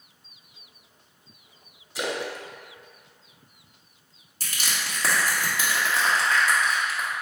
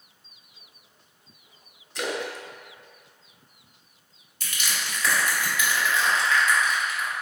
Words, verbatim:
(no speech)